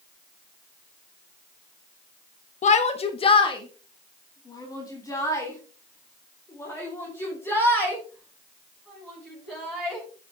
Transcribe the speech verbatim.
Why won't you die? Why won't you die? Why won't you die? Why won't you die?